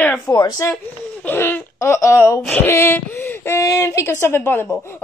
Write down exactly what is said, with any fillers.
Air Force. Uh-oh. Think of something vulnerable.